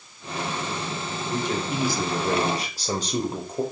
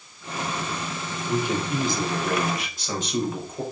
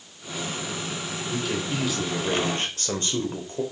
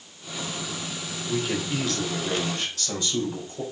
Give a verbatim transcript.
We can easily arrange some suitable